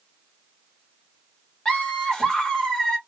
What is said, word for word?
(no speech)